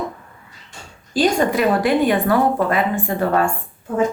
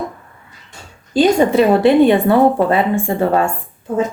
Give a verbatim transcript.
І за три години я знову повернуся до вас.